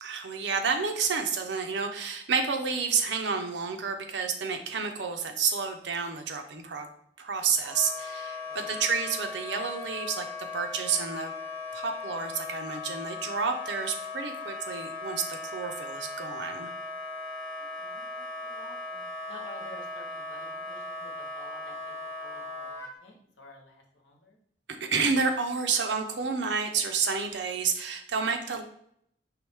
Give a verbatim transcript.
Oh, yeah, that makes sense, doesn't it? You know, maple leaves hang on longer because they make chemicals that slow down the dropping pro- process. But the trees with the yellow leaves, like the birches and the poplars, like I mentioned, they drop theirs pretty quickly once the chlorophyll is gone. Now, are there certain weather conditions in the fall that make the colors more intense or last longer? There are, so on cool nights or sunny days, they'll make the